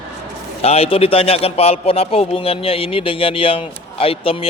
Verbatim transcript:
Nah, itu ditanyakan Pak Alpon, apa hubungannya ini dengan yang item